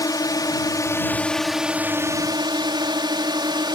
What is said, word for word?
(no speech)